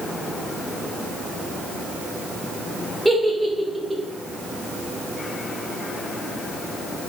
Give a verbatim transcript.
(no speech)